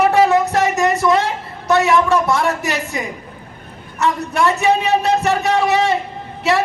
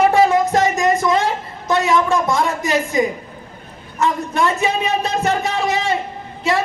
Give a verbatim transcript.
મોટો લોકશાહી દેશ હોય તો એ આપણો ભારત દેશ છે. આ રાજ્યની અંદર સરકાર હોય